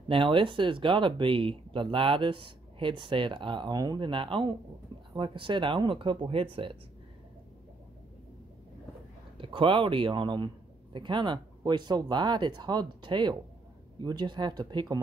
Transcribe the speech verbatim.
Now this has got to be the lightest headset I owned, and I own, like I said, I own a couple headsets. The quality on them, they kind of, well, it's so light it's hard to tell. You would just have to pick them